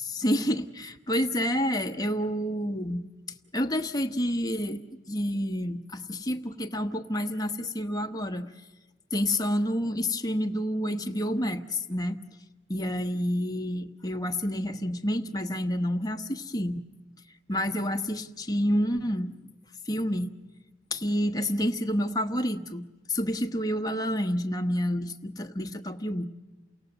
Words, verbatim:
Sim, pois é, eu eu deixei de, de assistir porque tá um pouco mais inacessível agora. Tem só no stream do H B O Max, né? E aí eu assinei recentemente, mas ainda não reassisti. Mas eu assisti um filme que assim, tem sido o meu favorito. Substituiu La La Land na minha lista, lista top um.